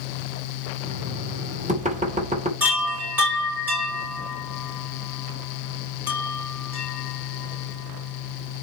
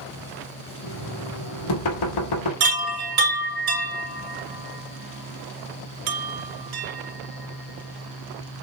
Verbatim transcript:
(no speech)